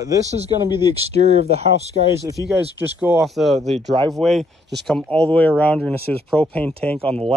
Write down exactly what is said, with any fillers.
This is going to be the exterior of the house, guys. If you guys just go off the, the driveway, just come all the way around, you're going to see this propane tank on the left.